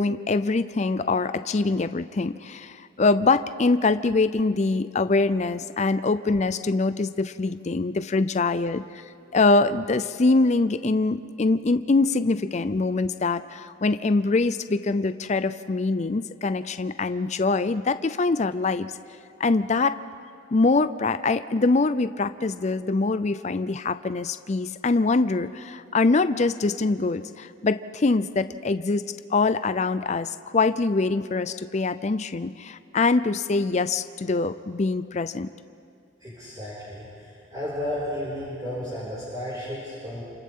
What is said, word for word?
doing everything or achieving everything, uh, but in cultivating the awareness and openness to notice the fleeting, the fragile, uh, the seeming in, in, in insignificant moments that, when embraced, become the thread of meanings, connection, and joy that defines our lives. And that more pra- I, the more we practice this, the more we find the happiness, peace, and wonder are not just distant goals, but things that exist all around us, quietly waiting for us to pay attention and to say yes to the being present. Exactly. As the evening comes and the sky shifts from